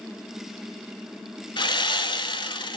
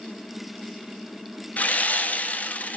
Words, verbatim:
(no speech)